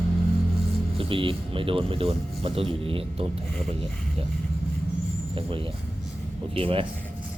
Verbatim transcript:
ทุกทีไม่โดนไม่โดนมันต้องอยู่อย่างนี้ต้องแทงเข้าไปอย่างเงี้ยแทงไปอย่างเงี้ยโอเคไหม